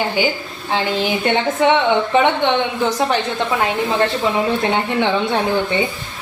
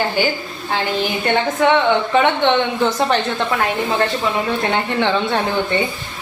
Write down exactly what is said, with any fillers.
आहेत आणि त्याला कसं कडक डोसा पाहिजे होता, पण आईने मगाशी बनवले होते ना हे नरम झाले होते